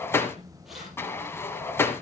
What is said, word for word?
(no speech)